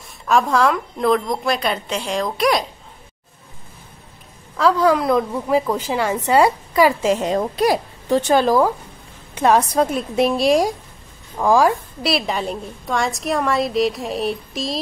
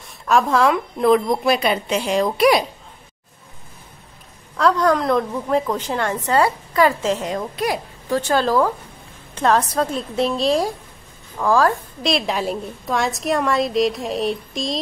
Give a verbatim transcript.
अब हम नोटबुक में करते हैं। ओके, अब हम नोटबुक में क्वेश्चन आंसर करते हैं। ओके, तो चलो क्लास वर्क लिख देंगे और डेट डालेंगे। तो आज की हमारी डेट है एटीन